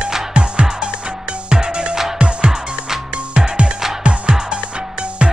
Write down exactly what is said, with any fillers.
(no speech)